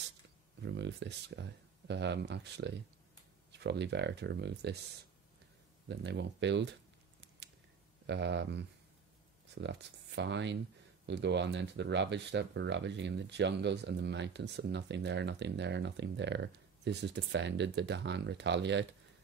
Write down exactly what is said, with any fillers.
remove this guy. Um, actually, it's probably better to remove this, then they won't build. Um, so that's fine. We'll go on then to the ravage step. We're ravaging in the jungles and the mountains, so nothing there, nothing there, nothing there. This is defended, the Dahan retaliate.